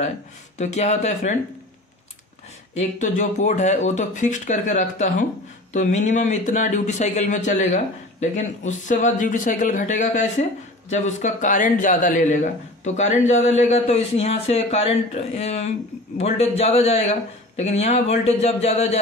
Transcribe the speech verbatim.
तो क्या होता है फ्रेंड, एक तो जो पोर्ट है वो तो फिक्स्ड करके रखता हूँ, तो मिनिमम इतना ड्यूटी साइकिल में चलेगा, लेकिन उससे बाद ड्यूटी साइकिल घटेगा कैसे, जब उसका करंट ज़्यादा ले लेगा। तो करंट ज़्यादा लेगा तो इस यहाँ से करंट वोल्टेज ज़्यादा जाएगा, लेकिन यहाँ वोल्टेज जब ज़्यादा